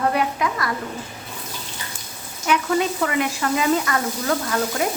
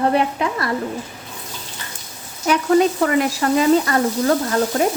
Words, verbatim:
হবে একটা আলু। এখন এই ফোড়নের সঙ্গে আমি আলুগুলো ভালো করে